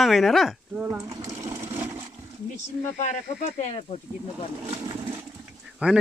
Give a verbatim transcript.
हैन र मेसिनमा पारेको पो त्यहाँ फुटकिनु पर्ने